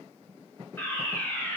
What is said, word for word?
(no speech)